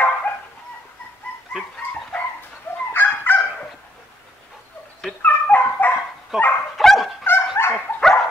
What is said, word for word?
Sit. Sit. Go.